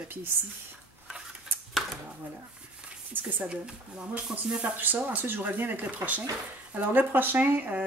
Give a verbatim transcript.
papier ici. Alors voilà, c'est ce que ça donne. Alors moi je continue à faire tout ça, ensuite je vous reviens avec le prochain. Alors le prochain, euh,